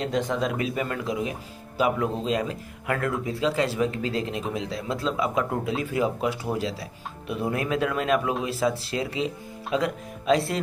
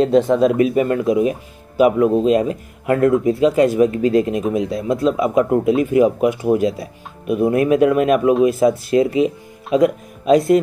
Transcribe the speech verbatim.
दस हज़ार bill payment करोगे तो आप लोगों को यहाँ पे हंड्रेड रुपीज़ का कैशबैक भी देखने को मिलता है, मतलब आपका टोटली फ्री ऑफ कॉस्ट हो जाता है। तो दोनों ही मेथड मैंने आप लोगों के साथ शेयर किए। अगर ऐसे